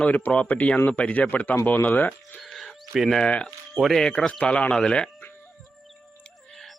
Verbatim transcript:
ഒരു പ്രോപ്പർട്ടിയാണെന്ന് പരിചയപ്പെടുത്താൻ പോകുന്നത്. പിന്നെ ഒരു ഏക്കർ സ്ഥലമാണ് അതിൽ.